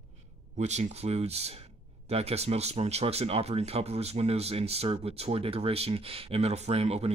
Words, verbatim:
which includes die-cast metal supporting trucks and operating coupler's windows insert with toy decoration and metal frame opening